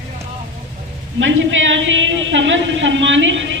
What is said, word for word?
मंच पे आते समस्त सम्मानित